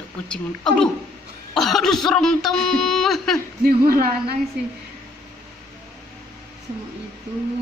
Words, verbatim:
Kucing ini. Aduh. Aduh serem tem. Di lanang sih. Semua itu.